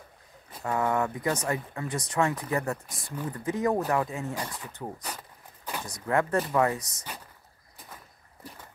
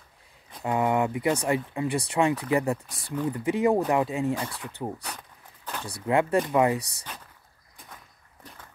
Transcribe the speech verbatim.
uh, because I, I'm just trying to get that smooth video without any extra tools. Just grab that vise,